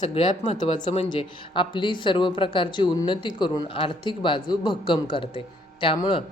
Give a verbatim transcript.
सगळ्यात महत्त्वाचं म्हणजे आपली सर्व प्रकारची उन्नती करून आर्थिक बाजू भक्कम करते. त्यामुळं